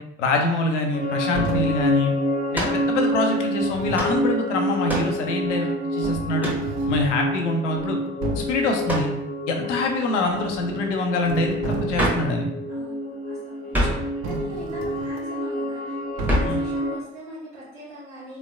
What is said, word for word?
రాజమౌళి గాని, ప్రశాంత్ నీల్ గాని పెద్ద పెద్ద ప్రాజెక్టులు చేసాం. వీళ్ళు ఆనందపడిపోతారు. అమ్మ మా హీరో సరైన డైరెక్ట్ చేసేస్తున్నాడు. మేము హ్యాపీగా ఉంటాం. ఇప్పుడు స్పిరిట్ వస్తుంది. ఎంత హ్యాపీగా ఉన్నారు అందరూ. సందీప్ రెడ్డి వంగాల డైరెక్టర్‌తో చేస్తున్నాడని.